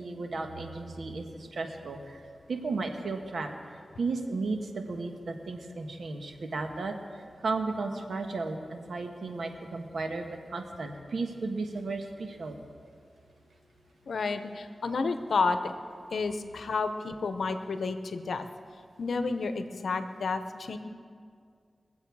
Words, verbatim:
without agency is stressful. People might feel trapped. Peace needs the belief that things can change. Without that, calm becomes fragile. Anxiety might become quieter but constant. Peace would be superficial. Right. Another thought is how people might relate to death. Knowing your exact death changes